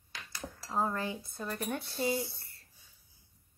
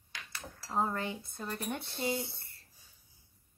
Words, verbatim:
All right, so we're gonna take